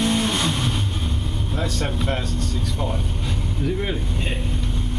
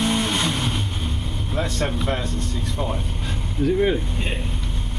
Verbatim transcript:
Well, that's seven thousand six hundred and five. Is it really? Yeah.